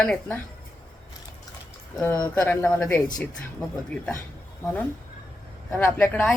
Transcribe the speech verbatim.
आहेत ना करणला मला द्यायची भगवद्गीता म्हणून, कारण आपल्याकडे आहे